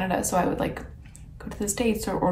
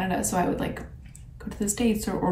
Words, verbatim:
Canada, so I would like go to the States or, or